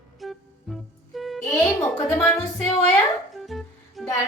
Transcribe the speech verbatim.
ඒ මොකද මිනිස්සු ඔය